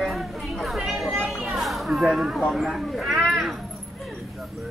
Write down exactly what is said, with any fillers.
Is that in Tom now?